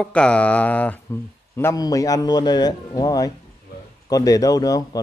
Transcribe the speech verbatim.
Cả năm mình ăn luôn đây đấy, đúng không anh? Còn để đâu nữa không? Còn